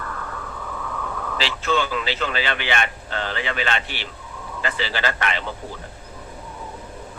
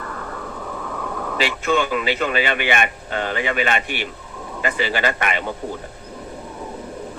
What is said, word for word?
ในช่วงในช่วงระยะเวลาเอ่อระยะเวลาที่นักเสือกับนักต่ายออกมาพูด